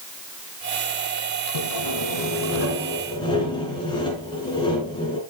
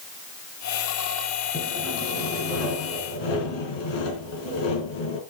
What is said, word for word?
(no speech)